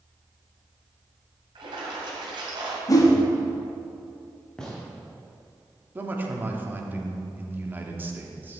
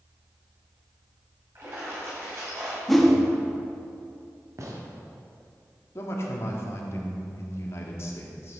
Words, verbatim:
So much for my finding in the United States.